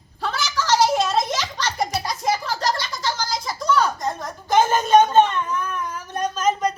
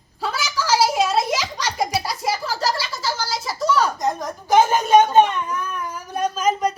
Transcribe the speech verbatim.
हमरा कहै है अरे एक बात के बेटा से एकरो दोगला के जन्म ले छ तू तू कह लगले हमरा हमरा माल